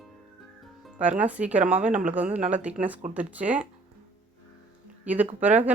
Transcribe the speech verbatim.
பாருங்கள், சீக்கிரமாகவே நம்மளுக்கு வந்து நல்லா திக்னஸ் கொடுத்துருச்சு. இதுக்கு பிறகு